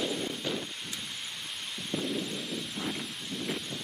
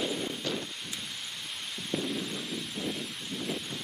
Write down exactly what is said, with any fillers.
(no speech)